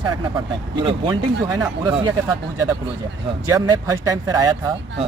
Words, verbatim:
अच्छा रखना पड़ता है, लेकिन बॉन्डिंग जो है ना वो रसिया के साथ बहुत ज्यादा क्लोज है। जब मैं फर्स्ट टाइम सर आया था